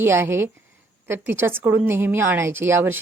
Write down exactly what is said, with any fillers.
आहे तर तिच्याचकडून नेहमी आणायची. यावर्षी